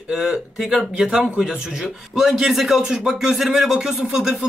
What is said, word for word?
Ee, tekrar yatağa mı koyacağız çocuğu? Ulan gerizekalı çocuk, bak gözlerime öyle bakıyorsun, fıldır fıldır.